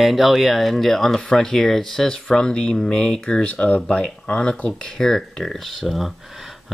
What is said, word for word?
And oh yeah, and on the front here it says from the makers of Bionicle characters. So